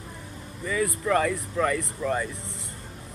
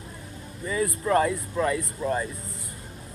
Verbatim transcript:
There's price, price, price.